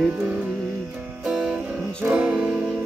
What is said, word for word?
Baby,